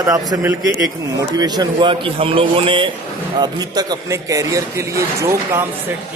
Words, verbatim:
आपसे मिलके एक मोटिवेशन हुआ कि हम लोगों ने अभी तक अपने कैरियर के लिए जो काम सेट